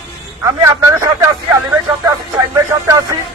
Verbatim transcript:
আমি আপনাদের সাথে আছি, আলী ভাইয়ের সাথে আছি, শাহিন ভাইয়ের সাথে আছি।